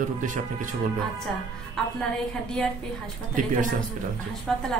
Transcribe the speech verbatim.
এর উদ্দেশ্যে আপনি কিছু বলবেন? আচ্ছা, আপনারা এখানে ডিআরপি হাসপাতাল হাসপাতাল